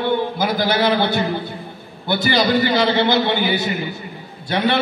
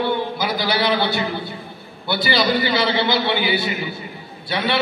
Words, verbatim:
మన తెలంగాణకు వచ్చిండు వచ్చి అభివృద్ధి కార్యక్రమాలు కొన్ని చేసిండు జనరల్